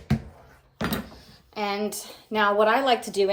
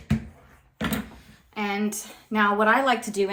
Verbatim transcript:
And now what I like to do